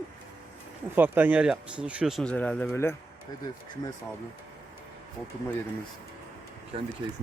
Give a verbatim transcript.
Ufaktan yer yapmışsınız. Uçuyorsunuz herhalde böyle. Hedef kümes abi. Oturma yerimiz. Kendi keyfimiz.